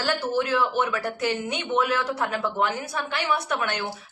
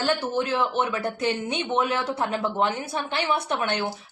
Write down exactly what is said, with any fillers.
गलत हो रही हो और बेटा थे नहीं बोल रहे हो तो थाने भगवान इंसान का ही वास्ता बनायो।